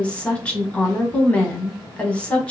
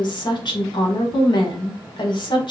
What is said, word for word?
Such an honorable man, at such